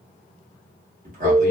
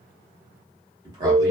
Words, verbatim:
You probably